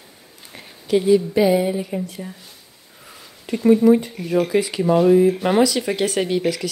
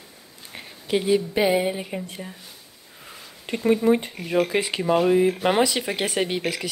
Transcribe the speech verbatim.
Qu'elle est belle comme ça. Toute moute moute. Genre, qu'est-ce qui m'arrive? Maman aussi, il faut qu'elle s'habille parce que